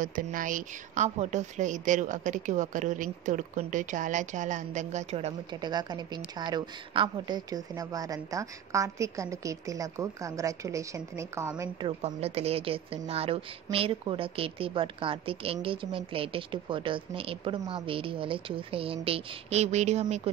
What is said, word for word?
అవుతున్నాయి. ఆ ఫొటోస్లో ఇద్దరు ఒకరికి ఒకరు రింగ్స్ తొడుక్కుంటూ చాలా చాలా అందంగా చూడముచ్చటగా కనిపించారు. ఆ ఫొటోస్ చూసిన వారంతా కార్తీక్ అండ్ కీర్తిలకు కంగ్రాచ్యులేషన్స్ని కామెంట్ రూపంలో తెలియజేస్తున్నారు. మీరు కూడా కీర్తి బట్ కార్తీక్ ఎంగేజ్మెంట్ లేటెస్ట్ ఫొటోస్ని ఇప్పుడు మా వీడియోలో చూసేయండి. ఈ వీడియో మీకు